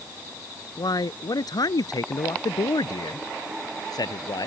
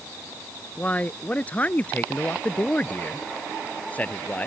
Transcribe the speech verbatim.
Why, what a time you've taken to lock the door, dear, said his wife.